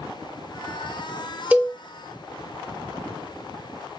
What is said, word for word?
(no speech)